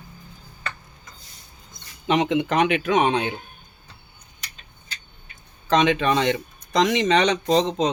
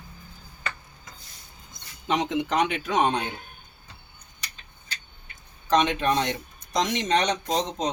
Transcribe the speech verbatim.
நமக்கு இந்த கான்ட்ராக்டரும் ஆன் ஆயிரும். கான்ட்ராக்டர் ஆன் ஆயிரும். தண்ணி மேலே போக போக